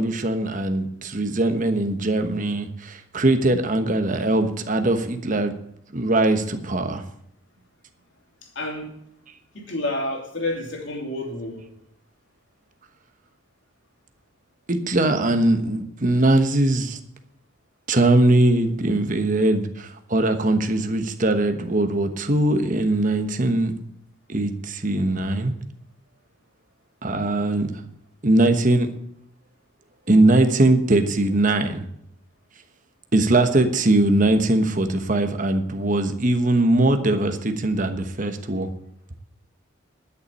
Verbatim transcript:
Revolution and resentment in Germany created anger that helped Adolf Hitler rise to power. And Hitler started the Second World War. Hitler and Nazis Germany invaded other countries, which started World War Two in nineteen eighty-nine. And in nineteen in nineteen thirty-nine, it lasted till nineteen forty-five and was even more devastating than the First War.